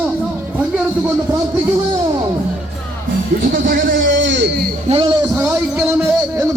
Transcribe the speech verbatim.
പങ്കെടുത്തുകൊണ്ട് പ്രാർത്ഥിക്കുകയോ വിശുദ്ധ സകലയെ ഞങ്ങളെ സഹായിക്കണമേ എന്ന്